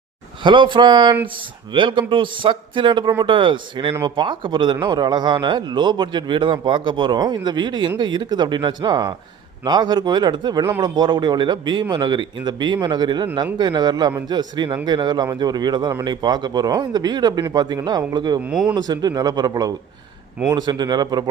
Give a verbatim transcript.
Hello friends, welcome to Sakthi land promoters. இன்னைக்கு நம்ம பார்க்க போகிறது என்ன, ஒரு அழகான லோ பட்ஜெட் வீடை தான் பார்க்க போகிறோம். இந்த வீடு எங்கே இருக்குது அப்படின்னாச்சுன்னா, நாகர்கோவில் அடுத்து வெள்ளம்பலம் போகக்கூடிய வழியில் பீமநகரி, இந்த பீமநகரியில் நங்கை நகரில் அமைஞ்ச ஸ்ரீ நங்கை நகரில் அமைஞ்ச ஒரு வீடை தான் நம்ம இன்றைக்கி பார்க்க போகிறோம். இந்த வீடு அப்படின்னு பார்த்தீங்கன்னா உங்களுக்கு மூணு சென்ட் நிலப்பரப்பளவு மூணு சென்ட் நிலப்பரப்பு